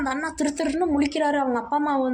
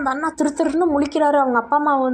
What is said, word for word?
அந்த அண்ணா திரு திருன்னு முழிக்கிறாரு. அவங்க அப்பா அம்மா